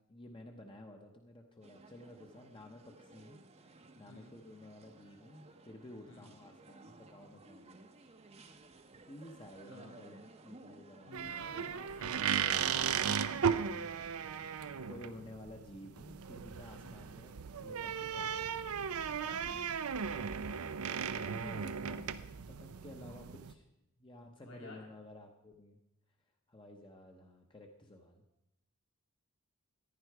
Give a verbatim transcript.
ये मैंने बनाया हुआ था तो मेरा थोड़ा चलेगा तो साहब नाम है पक्षी हूँ, नामे को देने वाला जीव हूँ, फिर भी उड़ता हूँ आसमान पर गाँव में कोई उड़ने वाला जीव फिर भी आसमान में। पतंग के अलावा कुछ ये आंसर मैं दे दूँगा अगर आपको भी। हवाई जहाज़, हाँ करेक्ट सवाल।